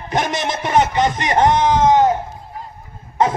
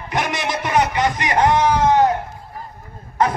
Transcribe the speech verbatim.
घर में मथुरा काशी है।